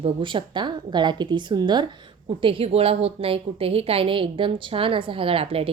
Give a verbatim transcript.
बघू शकता गळा किती सुंदर, कुठेही गोळा होत नाही, कुठेही काय नाही, एकदम छान असा हा गळा आपल्या